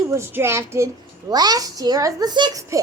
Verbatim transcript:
was drafted last year as the sixth pick.